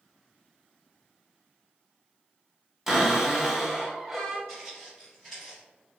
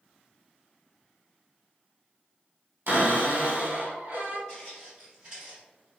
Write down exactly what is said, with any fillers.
(no speech)